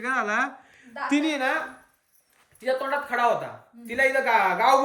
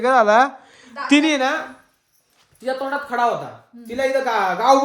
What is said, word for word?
झाला तिने ना तिच्या तोंडात खडा होता तिला इथं गाव